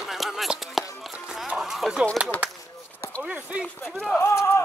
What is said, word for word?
Let's go, let's go. Oh, here, see? Keep it up.